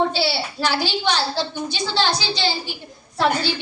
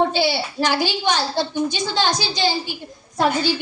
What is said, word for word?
मोठे नागरिक व्हाल तर तुमची सुद्धा अशीच जयंती साजरी